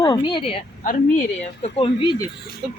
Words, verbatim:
Армерия, Армерия в каком виде?